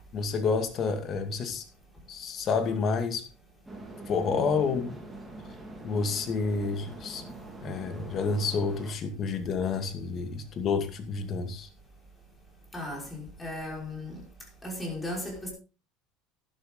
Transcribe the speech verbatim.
Você gosta, é, você s- sabe mais forró ou você é, já dançou outros tipos de danças e estudou outros tipos de danças? Ah, sim. É, hum, assim, dança que você